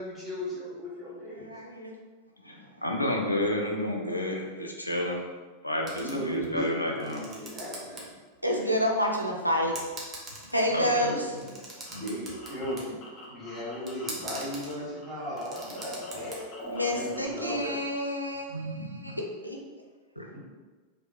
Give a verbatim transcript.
You chill with your with your niggas out here? I'm doing good. I'm doing good. Just chilling. Life is is good. Like you know. It's good. I'm watching the fight. Hey, girls. Miss Nikki.